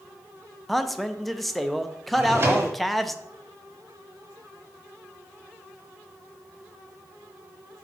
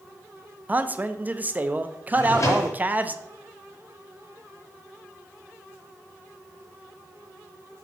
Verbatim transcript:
Hans went into the stable, cut out all the calves,